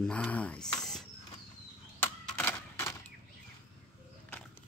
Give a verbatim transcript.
Nice.